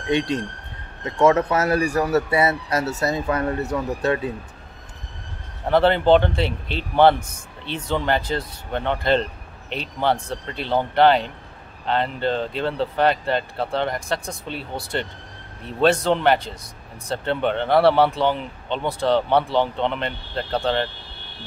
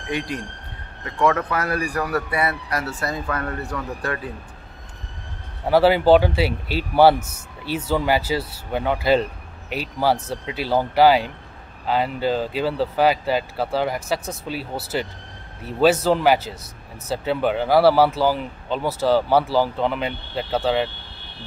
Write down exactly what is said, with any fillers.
eighteenth. The quarterfinal is on the tenth and the semi-final is on the thirteenth. Another important thing, eight months, the East Zone matches were not held. Eight months is a pretty long time, and uh, given the fact that Qatar had successfully hosted the West Zone matches in September, another month long, almost a month long tournament that Qatar had